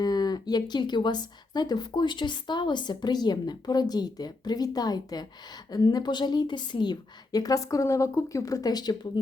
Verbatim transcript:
Як тільки у вас, знаєте, в когось щось сталося приємне, порадійте, привітайте, не пожалійте слів. Якраз королева кубків про те, що